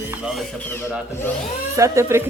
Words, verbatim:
Mame si a preparate, bro? State pre